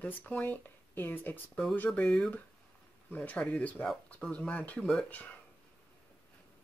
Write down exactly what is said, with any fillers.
this point is expose your boob. I'm going to try to do this without exposing mine too much.